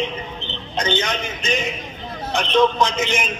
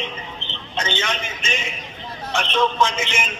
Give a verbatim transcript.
आणि या दिवशी अशोक पाटील यांच्या